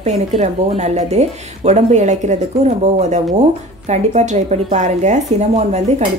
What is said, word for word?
எனக்கு ரொம்பவும் நல்லது, உடம்பு இளைக்கிறதுக்கும் ரொம்ப உதவும். கண்டிப்பாக ட்ரை பண்ணி பாருங்கள். சினமோன் வந்து கண்டிப்பாக